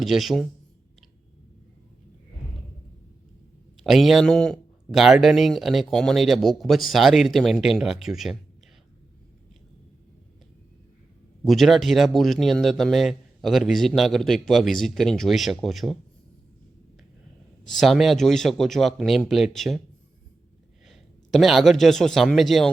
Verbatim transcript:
જે શું? અહીંયાનું ગાર્ડનિંગ અને કોમન એરિયા બહુ ખૂબ જ સારી રીતે મેન્ટેન રાખ્યું છે. ગુજરાત હીરા બુર્જની અંદર તમે અગર વિઝિટ ના કરો તો એકવાર વિઝિટ કરીને જોઈ શકો છો. સામે આ જોઈ શકો છો, આ નેમ પ્લેટ છે. તમે આગળ જશો, સામે જે